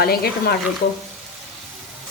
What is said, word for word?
डालेंगे टमाटर को।